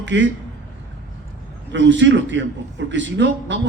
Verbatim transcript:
que reducir los tiempos, porque si no vamos